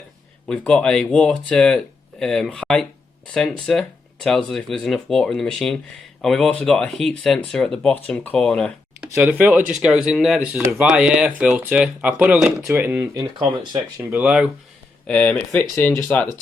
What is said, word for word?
We've got a water um, height sensor, tells us if there's enough water in the machine, and we've also got a heat sensor at the bottom corner. So the filter just goes in there. This is a Viair filter. I'll put a link to it in, in the comment section below. Um, it fits in just like the